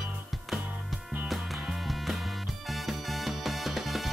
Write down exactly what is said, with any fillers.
(no speech)